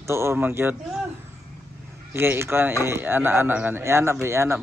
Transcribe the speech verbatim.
Tuo man gyud. Sige ikaw i ana-ana kan. I ana ba ana